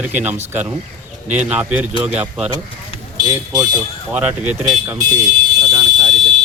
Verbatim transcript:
అందరికీ నమస్కారం. నేను నా పేరు జోగి అప్పారావు, ఎయిర్పోర్ట్ పోరాట వ్యతిరేక కమిటీ ప్రధాన కార్యదర్శి.